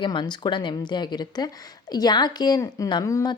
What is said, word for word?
ಮನಸ್ಸು ಕೂಡ ನೆಮ್ಮದಿಯಾಗಿರುತ್ತೆ. ಯಾಕೆ ನಮ್ಮ